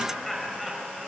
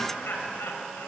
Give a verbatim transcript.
(no speech)